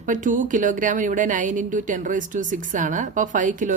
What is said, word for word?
അപ്പോൾ ടു കിലോഗ്രാമിന് ഇവിടെ nine into ten raise to six ആണ്. അപ്പോൾ ഫൈവ് കിലോ